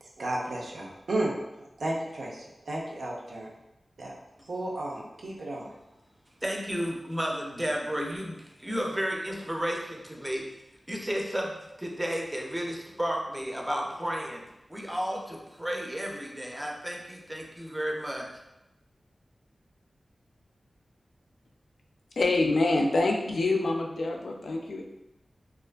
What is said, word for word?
God bless y'all. Mm. Thank you, Tracy. Thank you, Elder Durham. That pull on. Keep it on. Thank you, Mother Deborah. You you are very inspiration to me. You said something today that really sparked me about praying. We ought to pray every day. I thank you. Thank you very much. Amen. Thank you, Mama Deborah. Thank you.